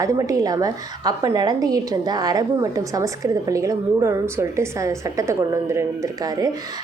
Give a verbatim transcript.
அது மட்டும் இல்லாமல் அப்போ நடந்துக்கிட்டு இருந்த அரபு மற்றும் சமஸ்கிருத பள்ளிகளை மூடணும்னு சொல்லிட்டு ச சட்டத்தை கொண்டு வந்துருந்துருக்காரு.